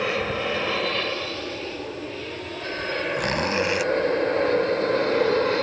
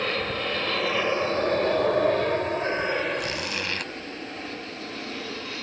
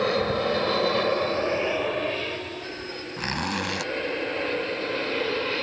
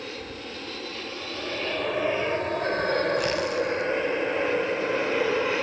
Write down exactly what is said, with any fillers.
(no speech)